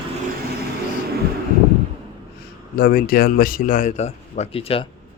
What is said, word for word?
नवीन ह्या मशीन आहेत. बाकीच्या